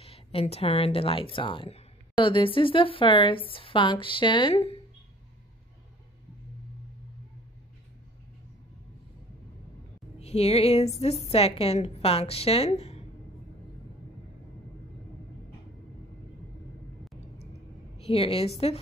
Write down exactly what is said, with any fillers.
and turn the lights on. So this is the first function. Here is the second function. Here is the